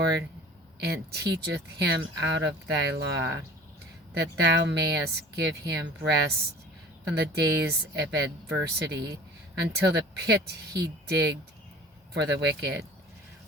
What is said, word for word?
Lord, and teacheth him out of thy law, that thou mayest give him rest from the days of adversity, until the pit he digged for the wicked.